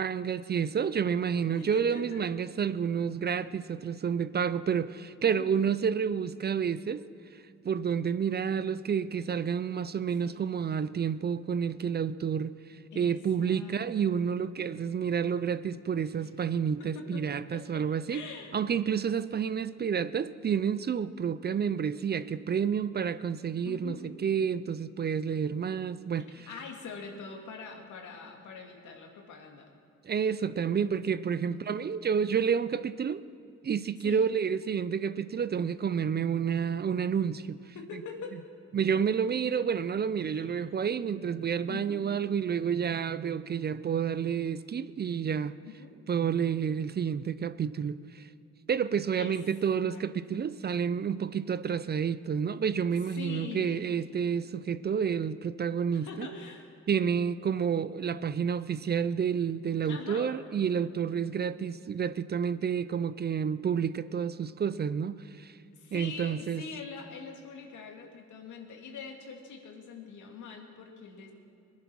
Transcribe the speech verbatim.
mangas y eso, yo me imagino, yo veo mis mangas algunos gratis, otros son de pago, pero claro, uno se rebusca a veces por dónde mirarlos, que, que salgan más o menos como al tiempo con el que el autor eh, publica y uno lo que hace es mirarlo gratis por esas paginitas piratas o algo así, aunque incluso esas páginas piratas tienen su propia membresía, que premium para conseguir no sé qué, entonces puedes leer más, bueno. Ay, sobre todo para, para, para evitar la propaganda. Eso también, porque por ejemplo a mí, yo, yo leo un capítulo y si quiero Sí. leer el siguiente capítulo tengo que comerme una, un anuncio. Me- Yo me lo miro, bueno, no lo miro, yo lo dejo ahí mientras voy al baño o algo y luego ya veo que ya puedo darle skip y ya puedo leer el siguiente capítulo. Pero pues obviamente todos los Exacto. capítulos salen un poquito atrasaditos, ¿no? Pues yo me imagino que Sí. este sujeto, el protagonista, tiene como la página oficial del, del Ajá. autor y el autor es gratis, gratuitamente como que publica todas sus cosas, ¿no? Sí, sí, Entonces, él, la- él las publicaba gratuitamente. Y de hecho el chico se sentía mal porque él